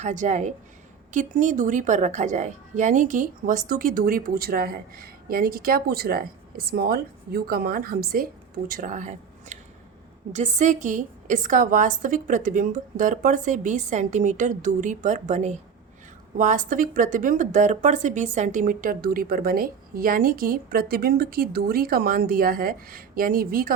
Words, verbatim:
रखा जाए, कितनी दूरी पर रखा जाए, यानी कि वस्तु की दूरी पूछ रहा है। यानी कि क्या पूछ रहा है, स्मॉल यू का मान हमसे पूछ रहा है, जिससे कि इसका वास्तविक प्रतिबिंब दर्पण से बीस सेंटीमीटर दूरी पर बने। वास्तविक प्रतिबिंब दर्पण से बीस सेंटीमीटर दूरी पर बने, यानी कि प्रतिबिंब की दूरी का मान दिया है, यानी v का